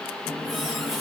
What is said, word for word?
(no speech)